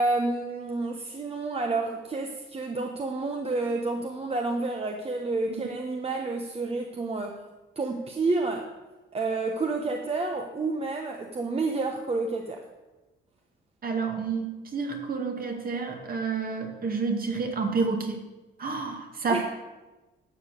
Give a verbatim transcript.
Euh, sinon, alors, qu'est-ce que dans ton monde, euh, dans ton monde à l'envers, quel, euh, quel animal serait ton, euh, ton pire euh, colocataire ou même ton meilleur colocataire? Alors, mon pire colocataire, euh, je dirais un perroquet. Oh, ça